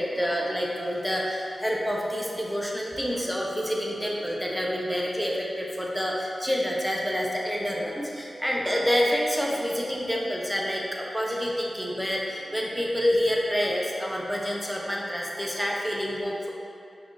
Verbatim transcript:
uh, like with the help of these devotional things or visiting temple that have been directly effective for the children as well as the elder ones. And uh, the effects of visiting temples are like uh, positive thinking, where when people hear prayers or bhajans or mantras, they start feeling hopeful